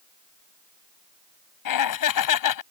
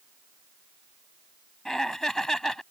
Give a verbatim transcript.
(no speech)